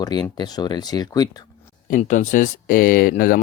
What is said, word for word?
corriente sobre el circuito. Entonces eh, nos damos